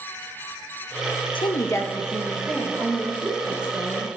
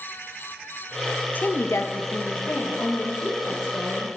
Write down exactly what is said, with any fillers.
Tell me, Daphne, can you play an old flute box, darling?